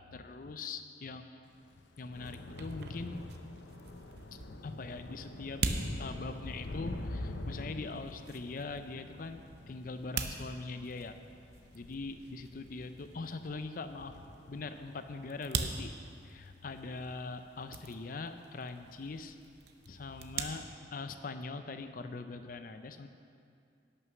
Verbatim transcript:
Terus yang yang menarik itu mungkin apa ya, di setiap uh, babnya itu, misalnya di Austria dia itu kan tinggal bareng suaminya dia ya. Jadi di situ dia tuh, oh satu lagi kak, maaf, benar empat negara berarti. Ada Austria, Prancis, sama uh, Spanyol tadi, Cordoba, Granada,